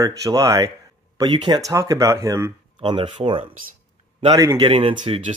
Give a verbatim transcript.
Eric July, but you can't talk about him on their forums. Not even getting into just